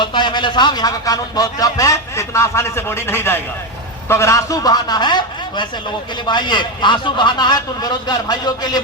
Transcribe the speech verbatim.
MLA साहब, यहाँ का कानून बहुत टफ है, इतना आसानी से बॉडी नहीं जाएगा। तो अगर आंसू बहाना है तो ऐसे लोगों के लिए बहाइए, आंसू बहाना है तो उन बेरोजगार भाइयों के लिए